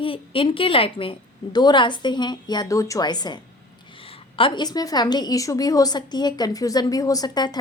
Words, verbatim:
इनके लाइफ में दो रास्ते हैं या दो चॉइस है। अब इसमें फैमिली इशू भी हो सकती है, कन्फ्यूज़न भी हो सकता है,